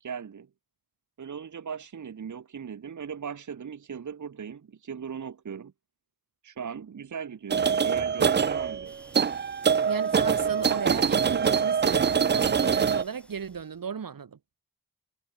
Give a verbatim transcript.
geldi. Öyle olunca başlayayım dedim, bir okuyayım dedim. Öyle başladım. iki yıldır buradayım. iki yıldır onu okuyorum. Şu an güzel gidiyor. Yani. Öğrenci olarak devam ediyor. Yani Fransa'nın oraya olarak geri döndü. Doğru mu anladım?